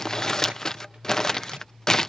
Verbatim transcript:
(no speech)